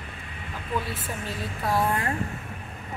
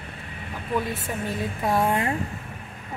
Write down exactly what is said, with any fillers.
a polícia militar